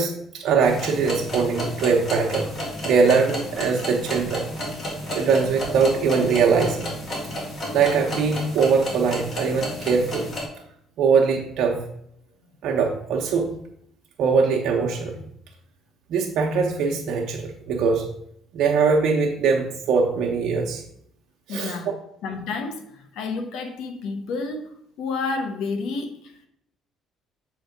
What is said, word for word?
are actually responding to a pattern they learned as the children, children without even realizing. Like uh, being over polite or even careful, overly tough, and uh, also overly emotional. These patterns feels natural because they have been with them for many years. Yeah, sometimes I look at the people who are very